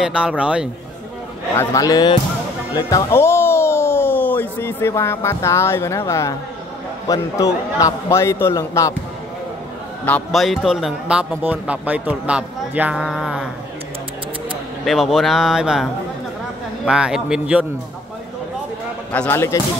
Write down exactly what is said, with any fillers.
đo rồi à bạn lượt lượt tao ôi si si ba ba trời và nó và bình tụ đập bay tôi lần đập đập bay tôi lần đập mà bồn đập bay tôi đập ra đây vào bồn ơi bà bà admin Jun bà bạn lượt chơi